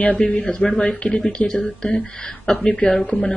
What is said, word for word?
अभी भी husband wife के लिए भी किया जा सकता है। अपने प्यारों को मना